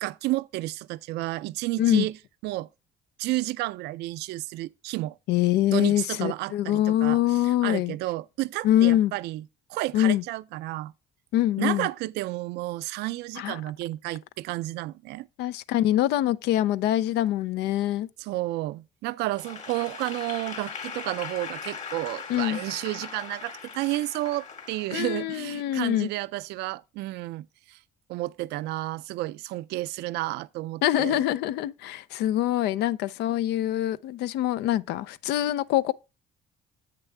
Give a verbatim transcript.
楽器持ってる人たちはいちにちもうじゅうじかんぐらい練習する日も土日とかはあったりとかあるけど、歌ってやっぱり声枯れちゃうから、うんうん、長くてももうさん、よじかんが限界って感じなのね。確かに喉のケアも大事だもんね。そうだからその他の楽器とかの方が結構、うん、うわ練習時間長くて大変そうっていう感じで私は、うん、思ってたな。すごい尊敬するなと思ってすごいなんかそういう私もなんか普通の高校